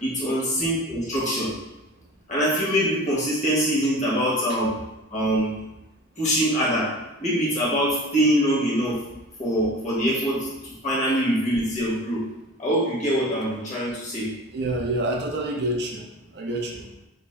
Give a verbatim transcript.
its unseen instruction. And I feel maybe consistency isn't about um, um, pushing harder. Maybe it's about staying long enough for, for the effort to finally reveal itself, bro. I hope you get what I'm trying to say. Yeah, yeah, I totally get you. I get you.